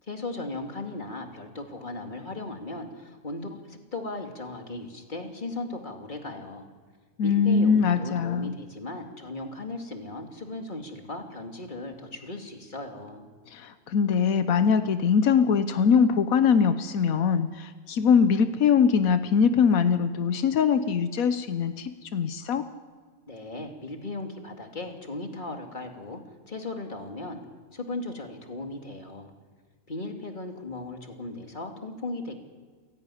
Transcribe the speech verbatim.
채소 전용 칸이나 별도 보관함을 활용하면 온도와 습도가 일정하게 유지돼 신선도가 오래가요. 밀폐 음, 용기도 맞아. 도움이 되지만 전용 칸을 쓰면 수분 손실과 변질을 더 줄일 수 있어요. 근데 만약에 냉장고에 전용 보관함이 없으면 기본 밀폐용기나 비닐팩만으로도 신선하게 유지할 수 있는 팁이 좀 있어? 네, 밀폐용기 바닥에 종이 타월을 깔고 채소를 넣으면 수분 조절에 도움이 돼요. 비닐팩은 구멍을 조금 내서 통풍이 되게